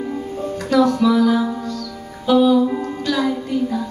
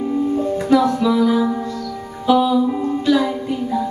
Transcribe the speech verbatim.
Nog maar langs, oh blijf die nacht.